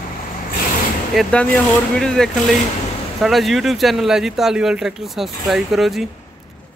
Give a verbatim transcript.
इदां दी होर वीडियो देखने लई साडा यूट्यूब चैनल है जी धालीवाल ट्रैक्टर, सबसक्राइब करो जी।